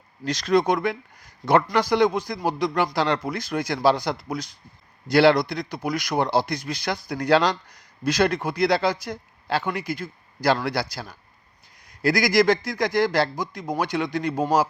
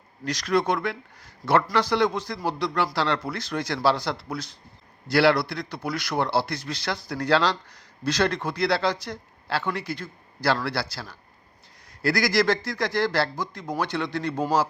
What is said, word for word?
নিষ্ক্রিয় করবেন। ঘটনাস্থলে উপস্থিত মধ্যগ্রাম থানার পুলিশ রয়েছেন বারাসাত পুলিশ জেলার অতিরিক্ত পুলিশ সুপার অতীশ বিশ্বাস। তিনি জানান, বিষয়টি খতিয়ে দেখা হচ্ছে, এখনই কিছু জানানো যাচ্ছে না। এদিকে যে ব্যক্তির কাছে ব্যাগ ভর্তি বোমা ছিল তিনি বোমা